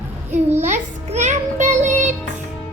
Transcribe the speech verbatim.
Let's scramble it.